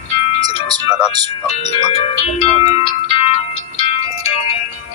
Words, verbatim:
seribu sembilan ratus empat puluh lima.